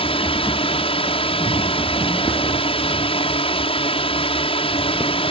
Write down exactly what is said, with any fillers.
(no speech)